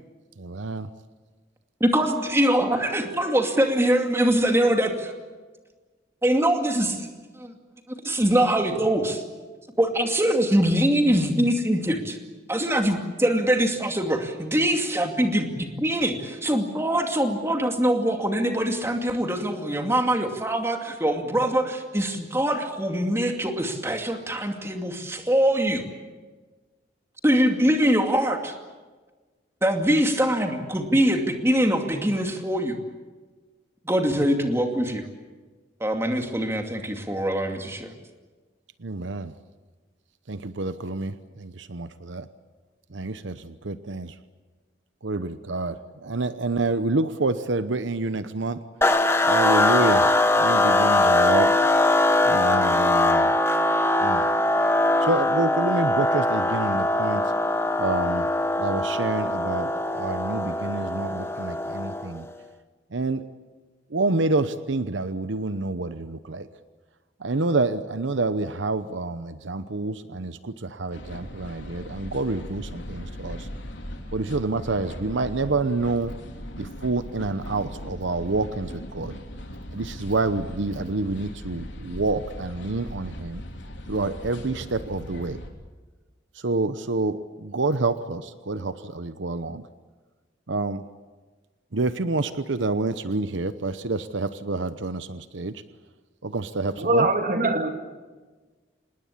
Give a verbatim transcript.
Amen. Because, you know, God was telling here, Mister Nero, that I know this is this is not how it goes. But as soon as you leave this Egypt, as soon as you celebrate this Passover, this shall be the beginning. So God, so God does not work on anybody's timetable. Does not work on your mama, your father, your brother. It's God who makes your a special timetable for you. So you believe in your heart that this time could be a beginning of beginnings for you. God is ready to work with you. Uh, my name is Pauline. Thank you for allowing me to share. Amen. Thank you, Brother Kulumi. Thank you so much for that. Man, you said some good things. Glory be to God. And and uh, we look forward to celebrating you next month. Hallelujah. So, Brother Kulumi buttressed again on the point um, I was sharing about our new beginnings not looking like anything. And what made us think that we would even know what it would look like? I know that I know that we have um, examples, and it's good to have examples and ideas, and God reveals some things to us. But the truth of the matter is, we might never know the full in and out of our walkings with God. And this is why we believe I believe we need to walk and lean on Him throughout every step of the way. So, so God helps us. God helps us as we go along. Um, there are a few more scriptures that I wanted to read here, but I see that Sister Hepzibah had joined us on stage. Welcome, Sister Hepzibah.